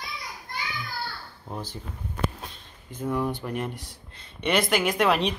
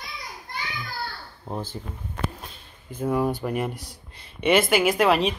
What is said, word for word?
Oh, sí, y estos no son los pañales. Este, en este bañito